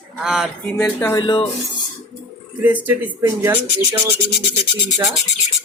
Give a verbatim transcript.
আর ফিমেলটা হইলো ক্রেস্টেড স্পেঞ্জাল, এটাও ডিম দিচ্ছে তিনটা।